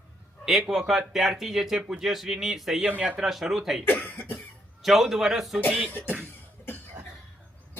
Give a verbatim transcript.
એક વખત ત્યારથી જે છે પૂજ્યશ્રીની સંયમ યાત્રા શરૂ થઈ. ચૌદ વર્ષ સુધી